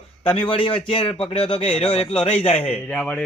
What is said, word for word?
તમે વળી વચ્ચે પકડ્યો તો કે હીરો એકલો રહી જાય છે.